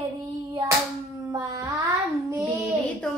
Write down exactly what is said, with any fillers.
मेरी अम्मा ने दीदी तुम